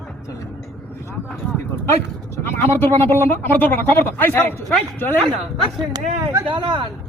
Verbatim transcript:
আমার ধরবা না বললাম না, আমার ধরবা না, খবর তো চলেন না।